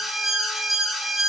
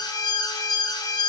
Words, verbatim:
(no speech)